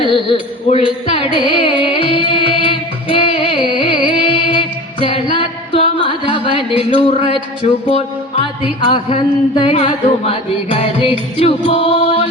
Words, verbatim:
ಉಳ್ತಡೆ ജലത്വമതവനിലുറച്ചുപോൽ അതി അഹന്തയതുമതിഹരിച്ചുപോൽ